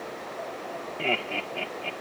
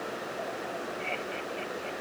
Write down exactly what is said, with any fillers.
(no speech)